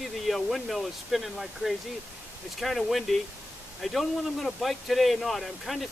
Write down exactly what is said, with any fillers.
The uh, windmill is spinning like crazy. It's kind of windy. I don't know when I'm going to bike today or not. I'm kind of